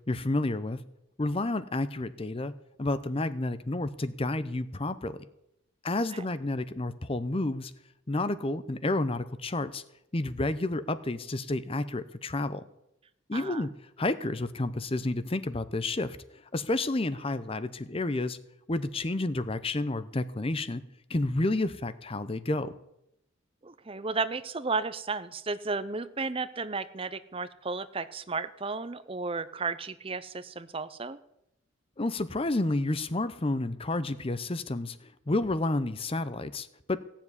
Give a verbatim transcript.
you're familiar with rely on accurate data about the magnetic north to guide you properly. As the magnetic North Pole moves, nautical and aeronautical charts need regular updates to stay accurate for travel. Ah, Even hikers with compasses need to think about this shift, especially in high latitude areas where the change in direction or declination can really affect how they go. okay. Well, that makes a lot of sense. Does the movement of the magnetic North Pole affect smartphone or car G P S systems also? Well, surprisingly, your smartphone and car G P S systems will rely on these satellites, but